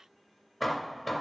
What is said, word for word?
(no speech)